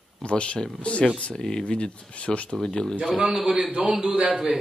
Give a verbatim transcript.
ваше сердце и видит все, что вы делаете.